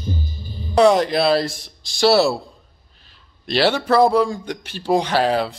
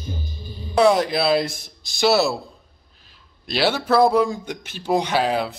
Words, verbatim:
All right, guys. So the other problem that people have